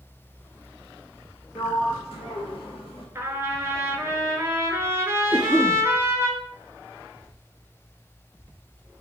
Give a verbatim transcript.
(no speech)